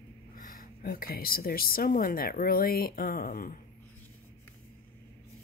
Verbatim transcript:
Okay, so there's someone that really um,